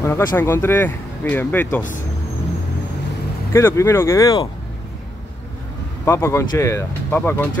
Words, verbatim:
Bueno, acá ya encontré, miren, Betos. ¿Qué es lo primero que veo? Papa con cheddar. Papa con cheddar.